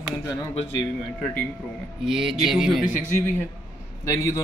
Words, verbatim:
Phone जो है ना बस जेबी में थर्टीन प्रो में, ये टू फिफ्टी सिक्स जीबी है। देन ये